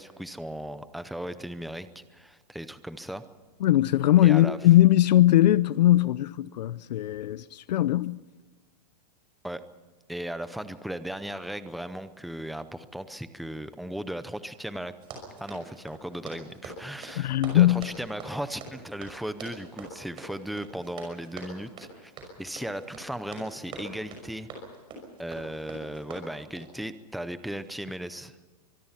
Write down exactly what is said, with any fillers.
du coup ils sont en infériorité numérique, t'as des trucs comme ça. Ouais, donc c'est vraiment Et à une, la une f- émission télé tournée autour du foot, quoi. C'est c'est super bien. ouais. Et à la fin, du coup, la dernière règle vraiment que, est importante, c'est que, en gros, de la trente-huitième à la... Ah non, en fait, il y a encore d'autres règles, mais pff. De la trente-huitième à la quarantième, t'as le fois deux, du coup, c'est fois deux pendant les deux minutes. Et si à la toute fin, vraiment, c'est égalité, euh, ouais, bah, égalité, t'as des penalty M L S.